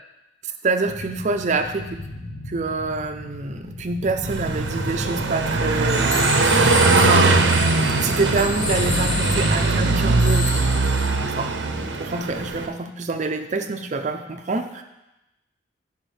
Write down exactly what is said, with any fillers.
C'est-à-dire qu'une fois, j'ai appris que que, hem, qu'une personne avait dit des choses pas très enfin, c'était permis d'aller raconter à quelqu'un d'autre enfin, pour rentrer je vais pas rentrer plus dans des détails, sinon tu vas pas me comprendre.